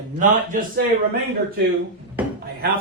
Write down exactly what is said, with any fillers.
not just say remainder to. I have